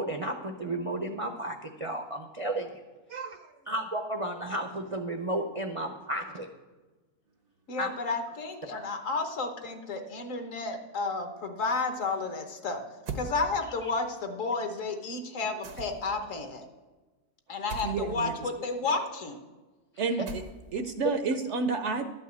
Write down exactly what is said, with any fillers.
And I put the remote in my pocket, y'all. I'm telling you. I walk around the house with the remote in my pocket. Yeah, I, but I think, and I also think the internet uh, provides all of that stuff. Because I have to watch the boys, they each have a pet iPad. And I have yeah. to watch what they're watching. And it's the it's on the iPad.